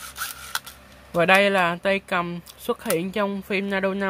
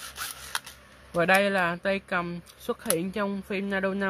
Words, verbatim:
Và đây là tay cầm xuất hiện trong phim Nadona